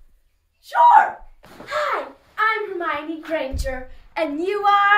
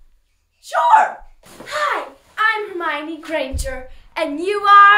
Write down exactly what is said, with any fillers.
Sure! Hi, I'm Hermione Granger, and you are...